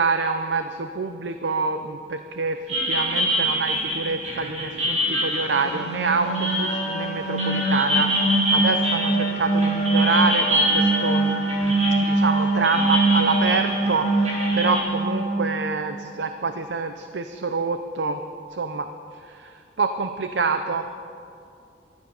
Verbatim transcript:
a un mezzo pubblico perché effettivamente non hai sicurezza di nessun tipo di orario, né autobus né metropolitana. Adesso hanno cercato di migliorare con questo, diciamo, tram all'aperto, però comunque è quasi spesso rotto, insomma un po' complicato.